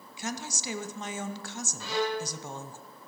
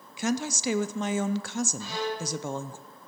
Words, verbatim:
Can't I stay with my own cousin? Isabel inquired.